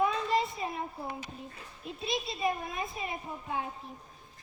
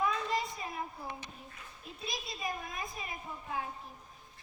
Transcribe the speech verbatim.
onde se non compli. I trichi devono essere focati.